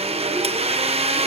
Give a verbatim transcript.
(no speech)